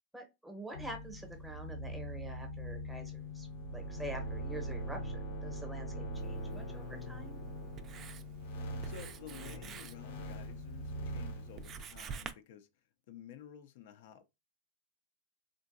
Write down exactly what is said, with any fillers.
But what happens to the ground in the area after geysers, like say after years of eruption? Does the landscape change much over time? So the land around geysers changes over time because the minerals in the hot